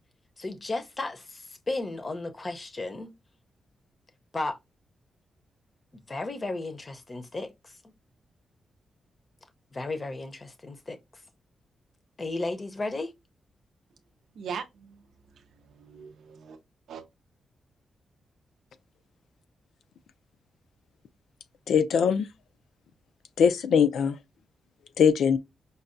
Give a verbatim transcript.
So just that spin on the question, but very, very interesting sticks. Very, very interesting sticks. Are you ladies ready? Yeah. Dear Dom, dear Sunita, dear Gin.